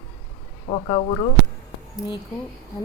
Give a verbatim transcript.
ఒక ఊరు మీకు